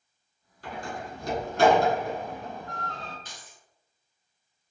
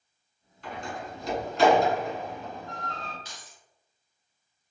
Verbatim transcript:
(no speech)